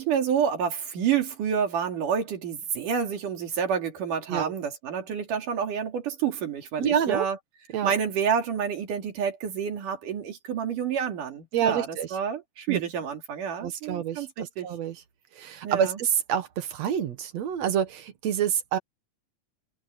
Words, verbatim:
nicht mehr so, aber viel früher waren Leute, die sehr sich um sich selber gekümmert Ja. haben. Das war natürlich dann schon auch eher 'n rotes Tuch für mich, weil ich Ja, ne? ja Ja. meinen Wert und meine Identität gesehen habe in: „Ich kümmere mich um die anderen.“ Ja, Klar, das richtig. war Mhm. schwierig am Anfang, ja. Das Ja, ist glaube ich, ganz das richtig. glaube ich. Aber es Ja. ist auch befreiend, ne? Also, dieses, äh